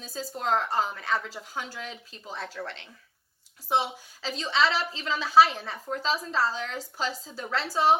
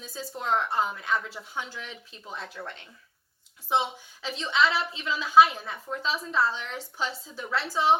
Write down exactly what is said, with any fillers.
This is for um, an average of one hundred people at your wedding. So if you add up, even on the high end, that four thousand dollars plus the rental